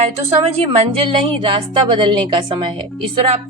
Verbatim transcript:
तो समझिए मंजिल नहीं रास्ता बदलने का समय है। ईश्वर आप